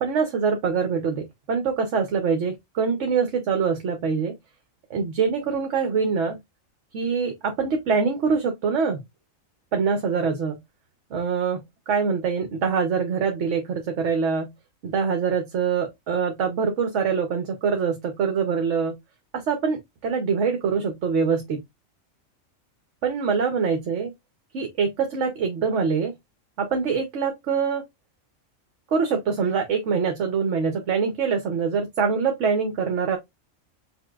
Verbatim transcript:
पन्नास हजार पगार भेटू दे, पण तो कसा असला पाहिजे? कंटिन्युअसली चालू असला पाहिजे. जेणेकरून काय होईल ना, की आपण ते प्लॅनिंग करू शकतो ना पन्नास हजाराचं. अ, काय म्हणता येईल दहा हजार घरात दिले खर्च करायला. दहा हजाराचं अ, आता भरपूर साऱ्या लोकांचं कर्ज असतं, कर्ज भरलं. असं आपण त्याला डिव्हाईड करू शकतो व्यवस्थित. पण मला म्हणायचंय, की एकच लाख एकदम आले, आपण ते एक लाख अ, करू शकतो समजा एक महिन्याचं, दोन महिन्याचं प्लॅनिंग केलं समजा. जर चांगलं प्लॅनिंग करणारा